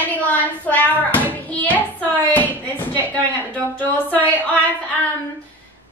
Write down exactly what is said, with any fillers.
Dandelion flower over here. So there's Jet going out the dog door. So I've um